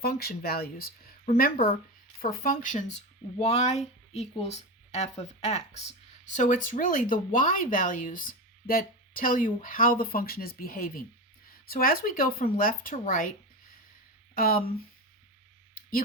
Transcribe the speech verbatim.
function values. Remember, for functions, y equals f of x. So it's really the y values that tell you how the function is behaving. So as we go from left to right, um,